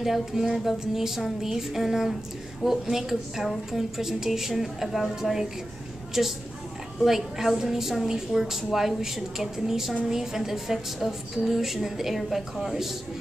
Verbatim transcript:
out more about the Nissan Leaf, and um, we'll make a PowerPoint presentation about like just like how the Nissan Leaf works, why we should get the Nissan Leaf, and the effects of pollution in the air by cars.